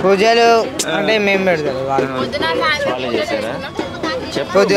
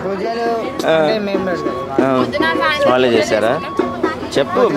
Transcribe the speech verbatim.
పూజలు అంటే మేము వాళ్ళే చేశారా? చెప్పు.